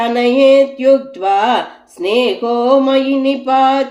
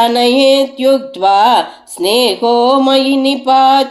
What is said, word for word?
नयेत्युक्त्वा स्नेहो मयि निपात